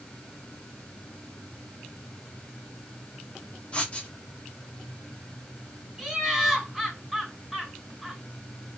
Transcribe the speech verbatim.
(no speech)